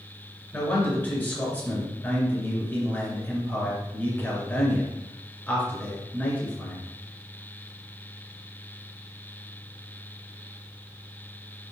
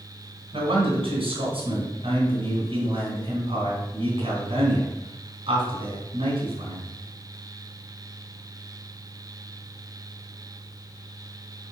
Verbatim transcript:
No wonder the two Scotsmen named the new inland empire New Caledonia after their native land.